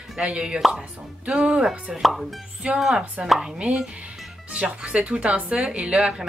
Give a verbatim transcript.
Là il y a eu Occupation double, après ça Révolution, après ça Marie-Mé. Puis je repoussais tout le temps ça et là après